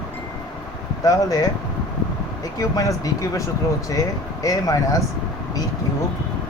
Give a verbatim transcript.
তাহলে এ cube minus B কিউবের সূত্র হচ্ছে এ মাইনাস বি কিউব